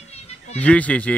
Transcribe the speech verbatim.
谢谢谢。